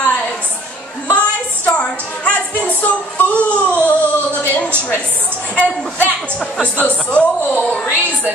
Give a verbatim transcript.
My start has been so full of interest, and that is the sole reason